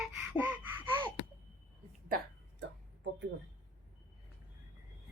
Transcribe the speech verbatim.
पप्पी